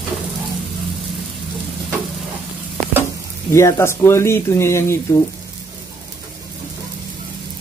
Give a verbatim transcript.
Di atas kuali itunya yang itu.